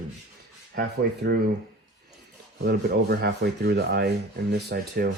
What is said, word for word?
halfway through, a little bit over halfway through the eye, and this side too.